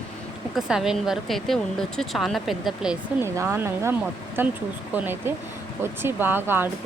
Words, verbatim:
ఒక సెవెన్ వరకు అయితే ఉండొచ్చు. చాలా పెద్ద ప్లేస్. నిదానంగా మొత్తం చూసుకొని అయితే వచ్చి బాగా ఆడుకో